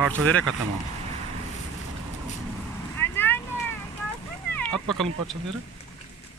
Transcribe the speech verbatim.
Parçalayarak at ama. Anneanne gelsene. At bakalım parçalayarak.